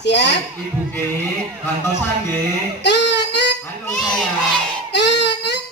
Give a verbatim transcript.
Siap. Ibu G, kantosan G. Kanan. Halo saya.